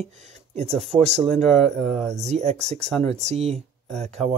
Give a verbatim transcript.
It's a four-cylinder uh, Z X six hundred C uh, Kawasaki